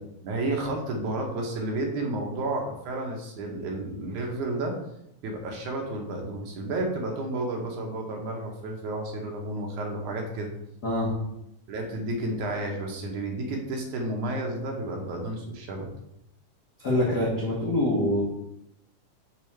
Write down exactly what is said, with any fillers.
ما هي خلطة بهارات، بس اللي بيدي الموضوع فعلا الس- ال- ال- الليفل ده بيبقى الشبت والبقدونس. الباقي بتبقى توم باودر، بصل باودر، ملح وفلفل وعصير ليمون وخل وحاجات كده، اه. اللي هي بتديك انتعاش. بس اللي بيديك التيست المميز ده بيبقى البقدونس والشبت. قال لك لا انتوا ما تقولوا